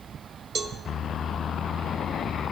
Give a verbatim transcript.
(no speech)